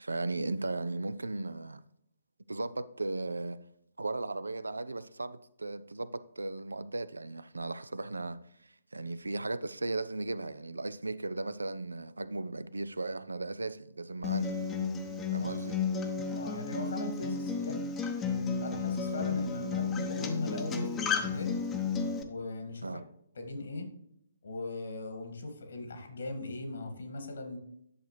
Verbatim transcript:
فيعني انت يعني ممكن آه، تظبط آه، حوار العربية ده عادي، بس صعب تت- تظبط المعدات. يعني احنا على حسب احنا، يعني في حاجات أساسية لازم نجيبها. يعني الآيس ميكر ده مثلا حجمه بيبقى كبير شوية، احنا ده أساسي لازم معانا. خلاص ماشي، هو يعني هو فعلا في اساسيات. انا حاسس فعلا ان احنا نحاول كده ايه نلاقي اساسيات ونشوف احنا اه محتاجين ايه و... ونشوف الاحجام ايه. ما هو في مثلا